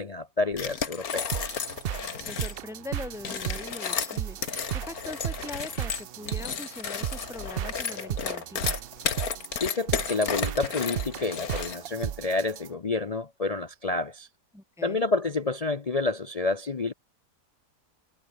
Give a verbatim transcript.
adaptar ideas europeas. Me sorprende lo de Uruguay y lo de Chile. ¿Qué factor fue clave para que pudieran funcionar esos programas en América Latina? Fíjate que la voluntad política y la coordinación entre áreas de gobierno fueron las claves. Okay. También la participación activa de la sociedad civil